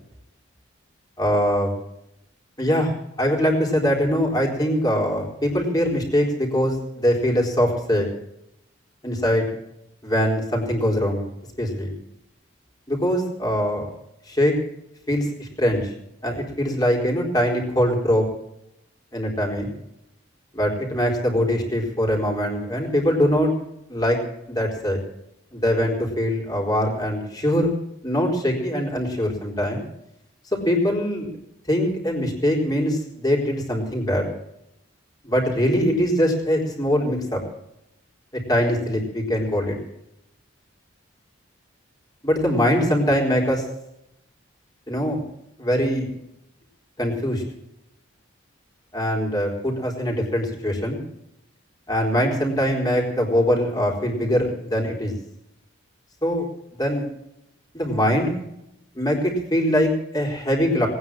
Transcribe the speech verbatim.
Uh, yeah, I would like to say that, you know, I think uh, people fear mistakes because they feel a soft shake inside when something goes wrong, especially because uh, shake feels strange and it feels like, you know, tiny cold drop in a tummy, but it makes the body stiff for a moment, and people do not like that shake. They want to feel uh, warm and sure, not shaky and unsure sometimes. So people think a mistake means they did something bad, but really it is just a small mix-up, a tiny slip we can call it. But the mind sometimes make us, you know, very confused and uh, put us in a different situation. And mind sometimes make the wobble uh, feel bigger than it is. So then the mind make it feel like a heavy clock